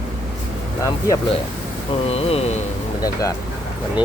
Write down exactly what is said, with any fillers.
น้ำเพียบเลยอืมบรรยากาศวันนี้